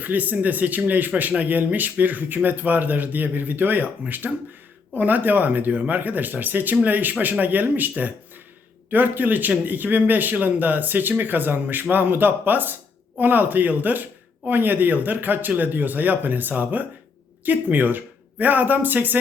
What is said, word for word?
Filistin'de seçimle iş başına gelmiş bir hükümet vardır diye bir video yapmıştım. Ona devam ediyorum arkadaşlar. Seçimle iş başına gelmiş de dört yıl için iki bin beş yılında seçimi kazanmış Mahmud Abbas on altı yıldır, on yedi yıldır kaç yıl ediyorsa yapın hesabı gitmiyor. Ve adam seksen